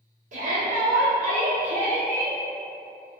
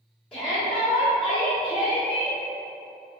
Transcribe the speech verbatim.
ten dollars? Are you kidding me?